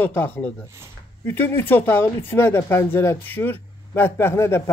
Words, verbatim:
otaqlıdır. Bütün üç otağın üçünə də pəncərə düşür, mətbəxinə də pəncərə.